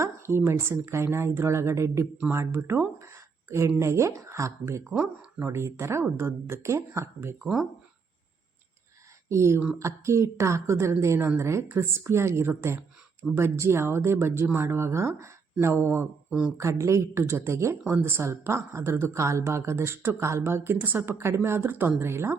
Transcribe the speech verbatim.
ಈ ಮೆಣಸಿನ್ಕಾಯಿನ ಇದರೊಳಗಡೆ ಡಿಪ್ ಮಾಡಿಬಿಟ್ಟು ಎಣ್ಣೆಗೆ ಹಾಕಬೇಕು. ನೋಡಿ ಈ ಥರ ಉದ್ದುದ್ದಕ್ಕೆ ಹಾಕಬೇಕು. ಈ ಅಕ್ಕಿ ಹಿಟ್ಟು ಹಾಕೋದ್ರಿಂದ ಏನು ಅಂದರೆ ಕ್ರಿಸ್ಪಿಯಾಗಿರುತ್ತೆ. ಬಜ್ಜಿ ಯಾವುದೇ ಬಜ್ಜಿ ಮಾಡುವಾಗ ನಾವು ಕಡಲೆ ಹಿಟ್ಟು ಜೊತೆಗೆ ಒಂದು ಸ್ವಲ್ಪ ಅದರದ್ದು ಕಾಲು ಭಾಗದಷ್ಟು, ಕಾಲು ಭಾಗಕ್ಕಿಂತ ಸ್ವಲ್ಪ ಕಡಿಮೆ ಆದರೂ ತೊಂದರೆ ಇಲ್ಲ,